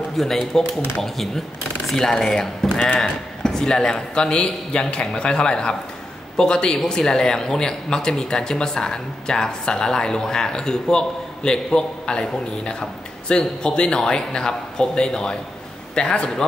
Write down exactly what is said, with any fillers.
อยู่ในพวกกลุ่มของหินศิลาแรงอ่าศิลาแรงก้อนนี้ยังแข็งไม่ค่อยเท่าไหร่นะครับปกติพวกศิลาแรงพวกเนี้ยมักจะมีการเชื่อมประสานจากสารละลายโลหะก็คือพวกเหล็กพวกอะไรพวกนี้นะครับซึ่งพบได้น้อยนะครับพบได้น้อยแต่ถ้าสมมติว่า